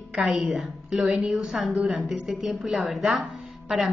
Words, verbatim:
caída. Lo he venido usando durante este tiempo y la verdad, para